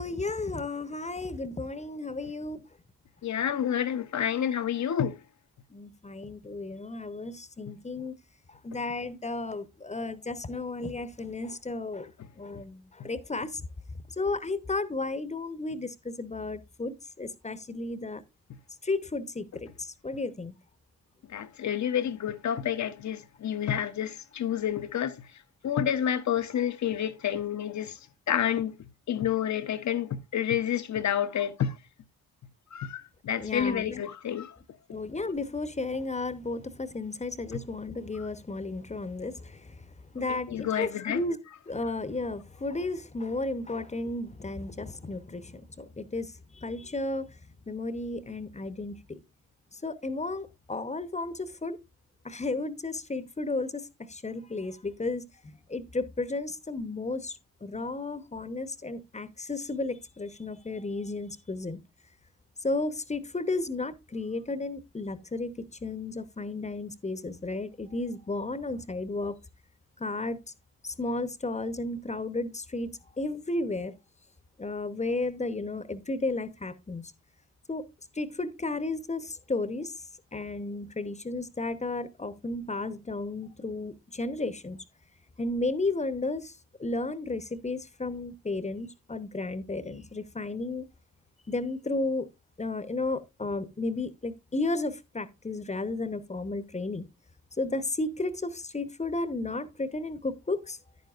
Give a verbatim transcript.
Oh, yeah, uh, hi, good morning. How are you? Yeah, I'm good. I'm fine. And how are you? I'm fine too. You know, I was thinking that uh, uh, just now only I finished uh, um, breakfast. So I thought, why don't we discuss about foods, especially the street food secrets? What do you think? That's really very good topic. I just you have just chosen because food is my personal favorite thing. I just can't ignore it. I can't resist without it. That's really Yeah. very good thing. So yeah, before sharing our both of us insights, I just want to give a small intro on this. Okay, That please you go know, ahead with food that. is uh, yeah, food is more important than just nutrition. So it is culture, memory, and identity. So among all forms of food, I would say street food holds a special place because it represents the most raw, honest, and accessible expression of a region's cuisine. So street food is not created in luxury kitchens or fine dining spaces, right? It is born on sidewalks, carts, small stalls, and crowded streets everywhere, uh, where the you know everyday life happens. So street food carries the stories and traditions that are often passed down through generations, and many vendors learn recipes from parents or grandparents, refining them through uh, you know uh, maybe like years of practice rather than a formal training. So the secrets of street food are not written in cookbooks,